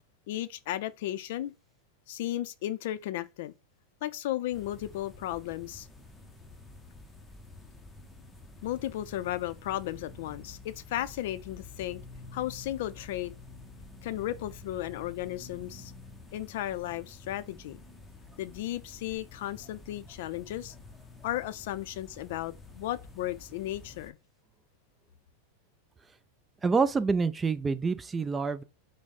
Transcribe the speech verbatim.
Each adaptation seems interconnected, like solving multiple problems, multiple survival problems at once. It's fascinating to think how a single trait can ripple through an organism's entire life strategy. The deep sea constantly challenges our assumptions about what works in nature. I've also been intrigued by deep sea larvae